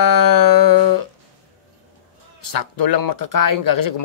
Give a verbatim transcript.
uh, sakto lang makakain ka kasi kung